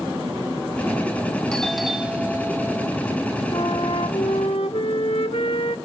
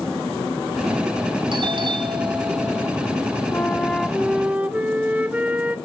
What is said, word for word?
(no speech)